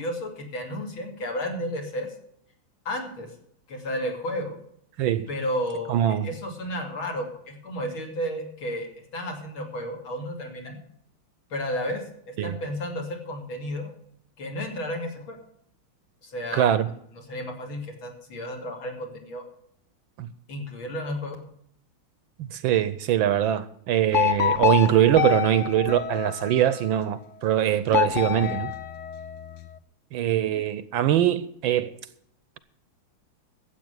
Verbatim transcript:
curioso que te anuncian que habrán D L Cs antes que sale el juego. Sí, Pero eh, como, eso suena raro, porque es como decirte que están haciendo el juego, aún no terminan, pero a la vez están sí, pensando hacer contenido que no entrará en ese juego. O sea, claro. ¿no sería más fácil que están, si van a trabajar en contenido, incluirlo en el juego? Sí, sí, la verdad. Eh, o incluirlo, pero no incluirlo a la salida, sino pro- eh, progresivamente, ¿no? Eh, a mí, eh,